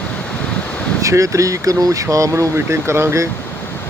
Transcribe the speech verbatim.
ਛੇ ਤਰੀਕ ਨੂੰ ਸ਼ਾਮ ਨੂੰ ਮੀਟਿੰਗ ਕਰਾਂਗੇ।